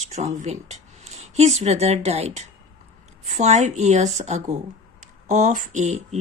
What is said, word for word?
strong wind. His brother died five years ago of a